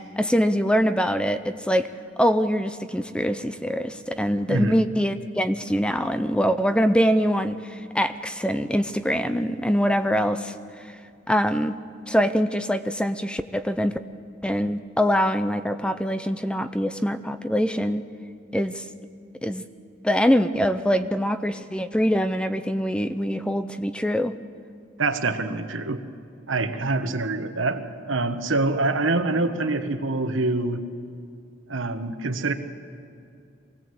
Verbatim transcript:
as soon as you learn about it, it's like, oh, well, you're just a conspiracy theorist, and the mm-hmm. media is against you now, and well, we're going to ban you on X and Instagram and, and whatever else. Um, so I think just like the censorship of information, allowing like our population to not be a smart population is is the enemy of like democracy and freedom and everything we, we hold to be true. That's definitely true. I one hundred percent agree with that. Um, so I, I know I know plenty of people who um, consider